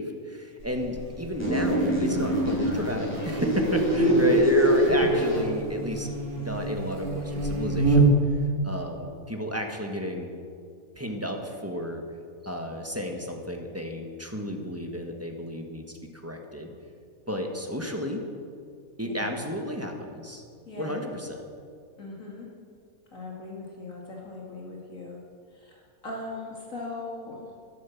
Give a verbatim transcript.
And even now, it's not really dramatic, right? You're actually, at least not in a lot of Western civilization, um, people actually getting pinned up for uh, saying something that they truly believe in, that they believe needs to be corrected. But socially, it absolutely happens, yeah. one hundred percent. Mm-hmm. I agree with you. I definitely agree with you. Um, so...